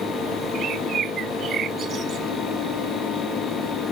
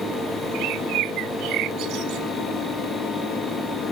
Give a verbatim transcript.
(no speech)